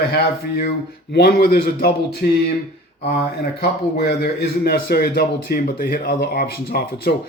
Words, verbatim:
I have for you. One where there's a double team, uh, and a couple where there isn't necessarily a double team, but they hit other options off it. So